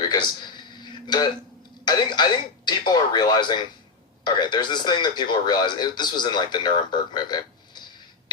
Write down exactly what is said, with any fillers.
because the I think I think people are realizing. Okay, there's this thing that people are realizing. It, this was in like the Nuremberg movie.